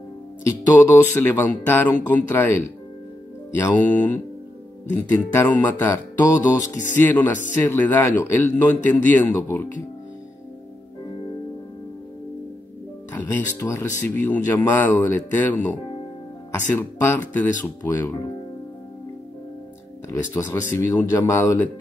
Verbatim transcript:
Y todos se levantaron contra él, y aún le intentaron matar. Todos quisieron hacerle daño, él no entendiendo por qué. Tal vez tú has recibido un llamado del Eterno a ser parte de su pueblo. Tal vez tú has recibido un llamado del Eterno